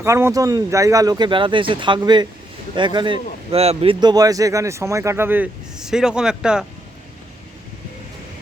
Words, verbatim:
থাকার মতন জায়গা, লোকে বেড়াতে এসে থাকবে এখানে, বৃদ্ধ বয়সে এখানে সময় কাটাবে, সেই রকম একটা